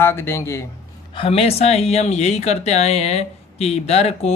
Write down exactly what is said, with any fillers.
भाग देंगे। हमेशा ही हम यही करते आए हैं कि डर को